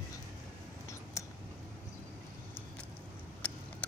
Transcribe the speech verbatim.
(no speech)